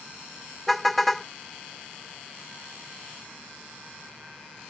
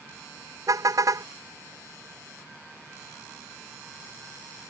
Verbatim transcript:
(no speech)